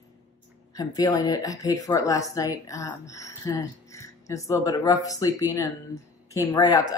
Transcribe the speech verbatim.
I'm feeling it. I paid for it last night. Um, it was a little bit of rough sleeping and came right out.